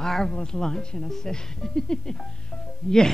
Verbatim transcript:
marvelous lunch, and I said, yeah.